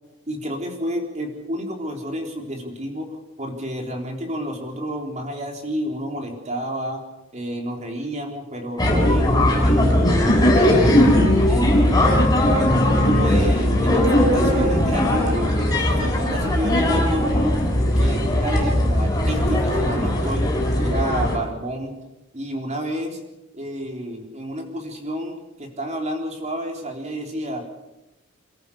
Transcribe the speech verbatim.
y creo que fue el único profesor en su, de su equipo, porque realmente con los otros, más allá de sí, uno molestaba, eh, nos reíamos, pero eh, sí, no estaba pasando ese tipo de, de confrontación entre amigos, hasta ese punto que eran artísticas, como lo digo yo, era barbón. Y una vez eh, en una exposición que están hablando suave, salía y decía